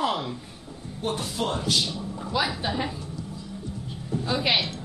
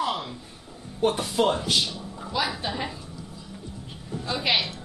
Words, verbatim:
What the fudge? What the heck? Okay.